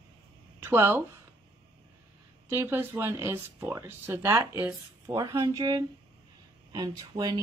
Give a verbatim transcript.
twelve. three plus one is four. So that is four hundred twenty